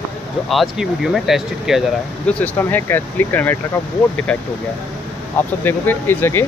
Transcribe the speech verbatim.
जो आज की वीडियो में टेस्टेड किया जा रहा है। जो सिस्टम है कैथलिक कन्वर्टर का वो डिफेक्ट हो गया है। आप सब देखोगे इस जगह